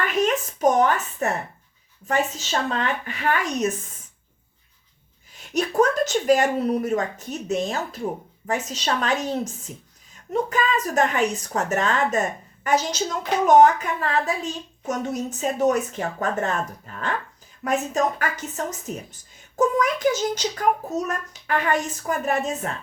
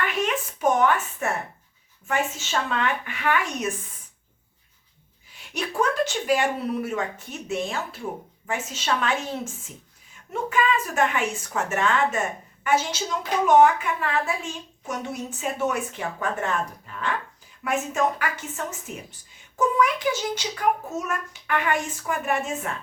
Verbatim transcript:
A resposta vai se chamar raiz. E quando tiver um número aqui dentro, vai se chamar índice. No caso da raiz quadrada, a gente não coloca nada ali, quando o índice é dois, que é ao quadrado, tá? Mas então, aqui são os termos. Como é que a gente calcula a raiz quadrada exata?